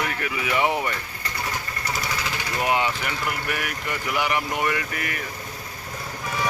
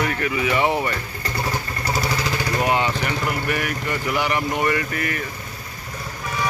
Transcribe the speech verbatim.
કર્યું છે. આવો ભાઈ, જો આ સેન્ટ્રલ બેંક, જલારામ નોવેલ્ટી